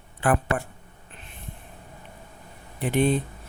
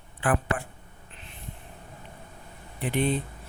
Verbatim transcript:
rapat. Jadi